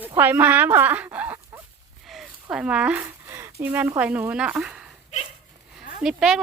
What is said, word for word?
ควายม้าพะควายม้านี่แม่นควายหนูเนาะนี่เป๊ก